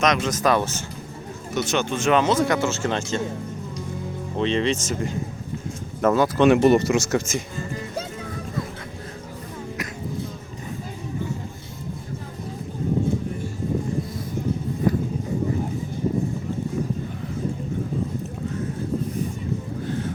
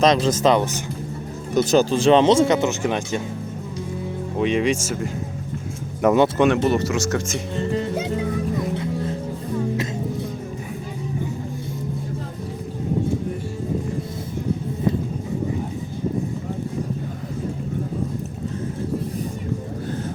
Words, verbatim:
Так вже сталося. Тут що, тут жива музика трошки навіть є? Уявіть собі. Давно такого не було в Трускавці.